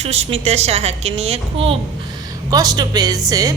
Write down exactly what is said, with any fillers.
সুস্মিতা সাহাকে নিয়ে খুব কষ্ট পেয়েছে।